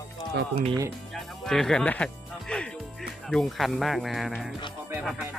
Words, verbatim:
ก็พรุ่งนี้เจอกันได้ยุงคันมากนะฮะนะ